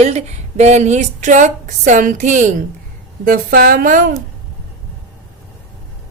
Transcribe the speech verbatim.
when he struck something. The farmer